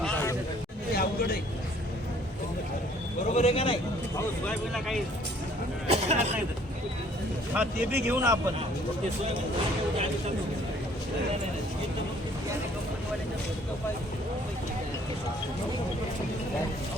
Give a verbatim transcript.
अवघड आहे, बरोबर आहे का नाही? सोयाबीनला काही हा ते बी घेऊन आपण ते सोयाबीन